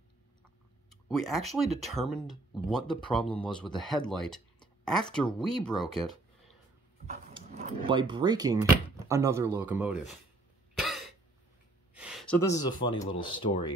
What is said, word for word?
we actually determined what the problem was with the headlight after we broke it by breaking another locomotive. So this is a funny little story.